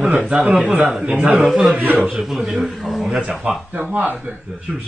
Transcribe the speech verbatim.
不能点赞了，点赞了，点赞了，不能比手势，不能比手势，好吧？我们要讲话，讲话，对对，是不是？